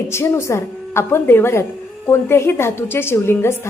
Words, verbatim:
इच्छेनुसार आपण देवाऱ्यात कोणत्याही धातूचे शिवलिंग स्थापन